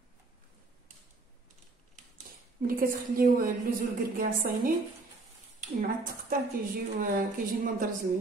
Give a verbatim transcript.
ملي كتخليو اللوز والكركاع صاينين مع التقطاع كيجيو كيجي المنظر زوين.